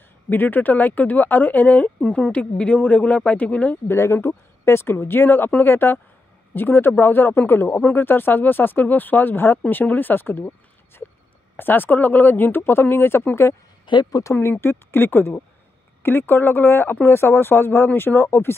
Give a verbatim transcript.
ভিডিওটো এটা লাইক কৰি দিব আৰু এনে ইনফৰমেটিভ ভিডিও মোৰ ৰেগুলাৰ পাই থাকিবলৈ বেল আইকনটো প্ৰেছ কৰিব যিয়ে নহওক আপোনালোকে এটা যিকোনো এটা ব্ৰাউজাৰ ওপেন কৰি ল'ব ওপেন কৰি তাৰ সাৰ্চ বাৰ সাৰ্চ কৰিব স্বচ্ছ ভাৰত মিছন বুলি সাৰ্চ কৰি দিব সাৰ্চ কৰাৰ লগে লগে যোনটো প্ৰথম লিংক আছে আপোনালোকে সেই প্ৰথম লিংকটোত ক্লিক কৰি দিব ক্লিক কৰাৰ লগে লগে আপোনালোকে চাব স্বচ্ছ ভাৰত মিছনৰ অফিচিয়েল